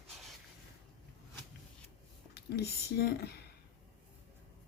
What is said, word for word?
Ici,